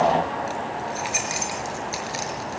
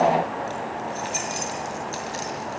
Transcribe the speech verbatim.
(no speech)